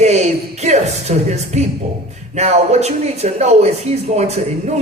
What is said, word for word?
gave gifts to his people. Now, what you need to know is he's going to enumerate